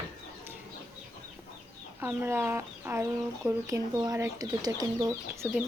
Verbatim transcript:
আমরা আরও গরু কিনবো, আর একটা দুটা কিনবো কিছুদিন